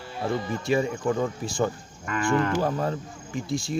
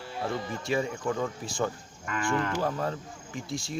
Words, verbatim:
আৰু B T R একৰ্ডৰ পিছত যোনটো আমাৰ পি টি চি